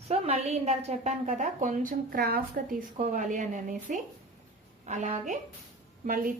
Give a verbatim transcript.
so మళ్ళీ ఇందాక చెప్పాను కదా కొంచెం క్రాస్గా తీసుకోవాలి అని అనేసి, అలాగే మళ్ళీ